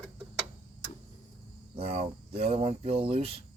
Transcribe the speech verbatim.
Now, the other one feel loose.